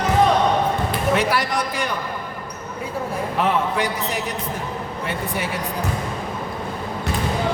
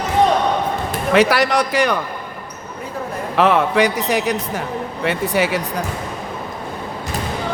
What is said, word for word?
May timeout kayo. Free throw na yun? Oo, twenty seconds na. twenty seconds na.